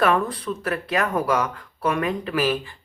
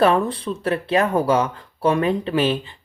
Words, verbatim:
ताड़ू सूत्र क्या होगा कमेंट में